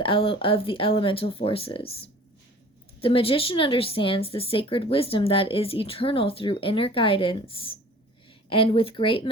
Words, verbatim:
of the elemental forces. The magician understands the sacred wisdom that is eternal through inner guidance, and with great